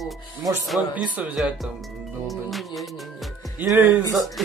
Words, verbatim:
Может, с One Piece взять там? Не-не-не. Или...